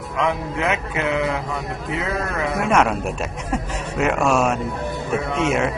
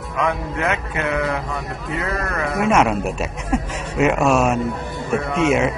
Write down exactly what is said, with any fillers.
On deck, uh, on the pier? Uh, We're not on the deck. We're on the pier